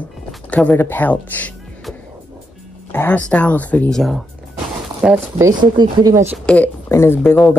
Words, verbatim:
cover the pouch. I have styles for these, y'all. That's basically pretty much it in this big old bag.